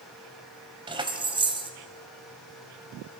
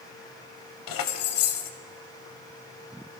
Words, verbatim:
(no speech)